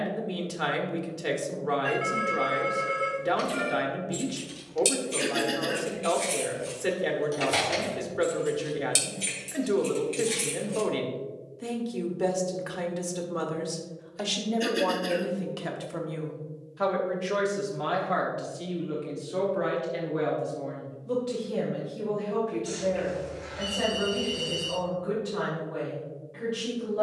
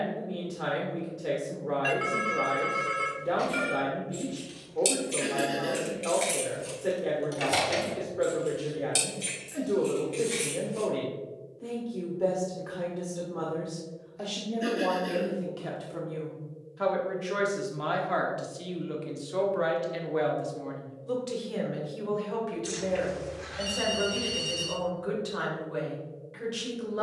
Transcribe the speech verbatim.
In the meantime, we can take some rides and drives down to Diamond Beach, over to the lighthouse in Elsewhere, Saint Edward Mustin, his brother Richard Gatton, and do a little fishing and boating. Thank you, best and kindest of mothers. I should never want anything kept from you. How it rejoices my heart to see you looking so bright and well this morning. Look to him, and he will help you to bear it, and send relief in his own good time and way. Kerchik